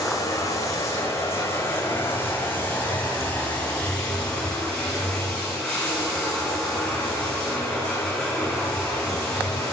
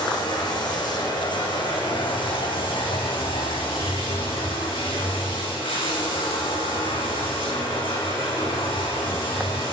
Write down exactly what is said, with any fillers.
(no speech)